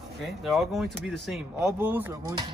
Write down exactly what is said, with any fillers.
Okay, they're all going to be the same. All bowls are going to